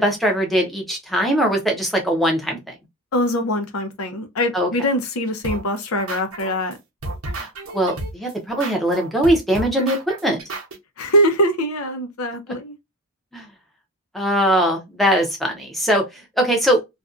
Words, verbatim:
bus driver did each time, or was that just, like, a one-time thing? It was a one-time thing. I we Okay. didn't see the same bus driver after that. Well, yeah, they probably had to let him go, he's damaging the equipment. Yeah, exactly. Oh, that is funny. So, okay, so